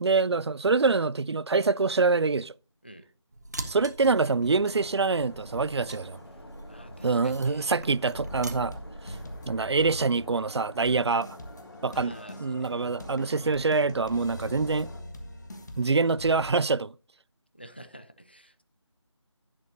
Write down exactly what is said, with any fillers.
で、だからそのそれぞれの敵の対策を知らないだけでしょ。うん。それってなんかさ、ゲーム性知らないのとさ、わけが違うじゃん。確かにうん、さっき言ったと、あのさ、なんだ、A 列車に行こうのさ、ダイヤが、わかん、うんなんかまだあのシステム知らないとはもうなんか全然次元の違う話だと思う。